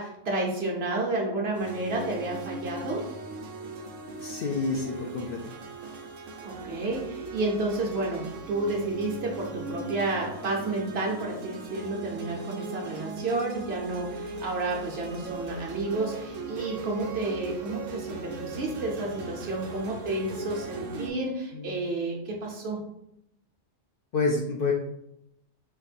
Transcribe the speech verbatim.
traicionado de alguna manera, te había fallado. Sí, sí, por completo. Ok, y entonces, bueno, tú decidiste por tu propia paz mental, por así decirlo, terminar con esa relación, ya no, ahora pues ya no son amigos. ¿Y cómo te, cómo te sobrepusiste esa situación? ¿Cómo te hizo sentir? Eh, ¿qué pasó? Pues, pues